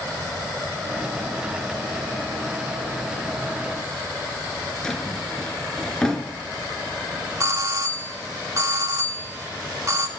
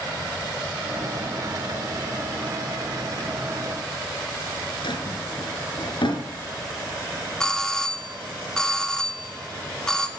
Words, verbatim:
(no speech)